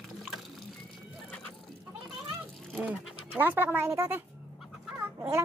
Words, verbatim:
Hmm. Lakas pala kumain ito, ate. Oo. Ilang